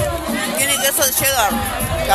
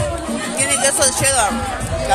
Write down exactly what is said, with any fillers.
Tiene queso cheddar.